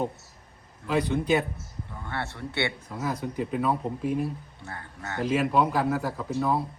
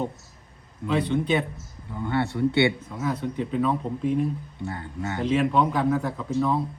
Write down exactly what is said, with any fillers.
หกไปศูนย์เจ็ดสองห้าศูนย์เจ็ดสองห้าศูนย์เจ็ดเป็นน้องผมปีนึงน่าน่าแต่เรียนพร้อมกันนะแต่เขาเป็นน้อง